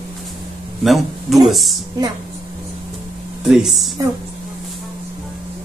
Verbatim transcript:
Não? Duas? Não. Três? Não.